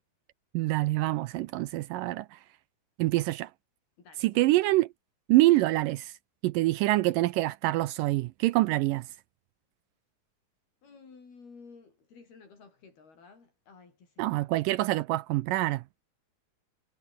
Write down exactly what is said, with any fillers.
Dale, vamos entonces, a ver, empiezo yo. Dale. Si te dieran mil dólares y te dijeran que tenés que gastarlos hoy, ¿qué comprarías? Mm, tiene que ser una cosa objeto, ¿verdad? Ay, ¿qué No, sería? cualquier cosa que puedas comprar.